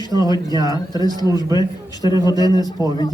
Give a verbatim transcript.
дня, три служби, чотири години сповіді.